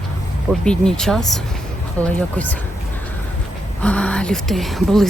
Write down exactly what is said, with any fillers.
обідній час, але якось а, ліфти були